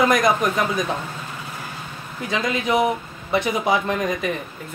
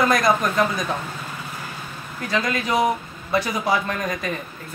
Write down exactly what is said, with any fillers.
मैं एक आपको एग्जांपल देता हूँ कि जनरली जो बच्चे तो पाँच महीने रहते हैं